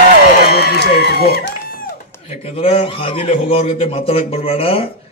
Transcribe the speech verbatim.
ಯಾಕಂದ್ರೆ ಹಾದಿಲೆ ಹೋಗೋರ್ ಜೊತೆ ಮಾತಾಡಕ್ ಬರ್ಬೇಡ.